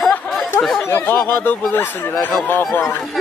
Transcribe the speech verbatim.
连花花都不认识，你来看花花。